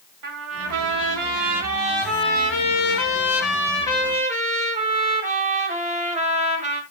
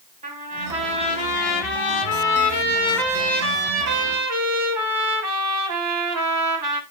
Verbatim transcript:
(no speech)